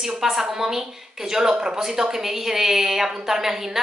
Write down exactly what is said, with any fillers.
si os pasa como a mí, que yo los propósitos que me dije de apuntarme al gimnasio